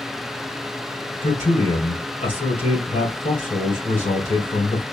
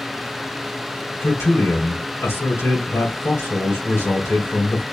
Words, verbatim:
Tertullian asserted that fossils resulted from the